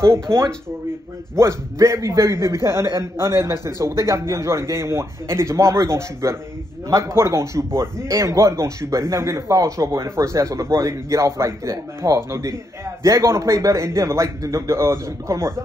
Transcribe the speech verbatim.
Four points was very, very big. We can't underestimate that. So what they got from Jalen Jordan in game one, and then Jamal Murray gonna shoot better. Michael Porter gonna shoot better. Aaron Gordon gonna shoot better. He's not getting foul trouble in the first half, so LeBron they can get off like that. Pause. No dig. They're gonna play better in Denver, like the the, uh, the, the, the